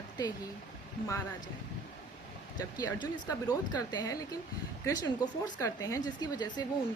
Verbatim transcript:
लगते ही मारा जाए। जबकि अर्जुन इसका विरोध करते हैं, लेकिन कृष्ण उनको फोर्स करते हैं, जिसकी वजह से वो